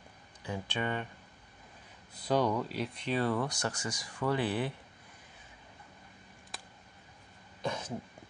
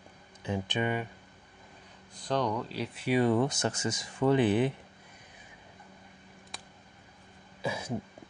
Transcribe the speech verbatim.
enter. So if you successfully